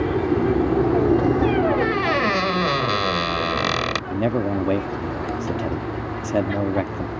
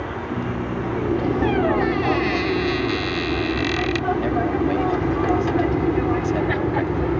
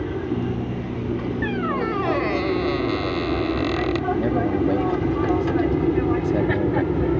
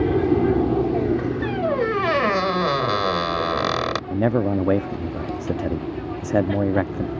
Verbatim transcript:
I never want to wait, except, except no record.